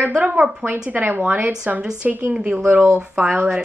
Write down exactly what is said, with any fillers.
They're a little more pointy than I wanted, so I'm just taking the little file that it